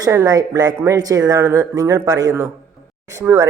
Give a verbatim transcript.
ായി blackmail ചെയ്തതാണെന്ന് നിങ്ങൾ പറയുന്നു. ലക്ഷ്മി പറയും,